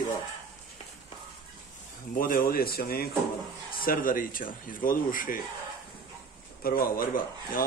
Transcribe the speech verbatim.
Bode ovdje s Jelenkom od Serdarića iz Goduše. Prva borba.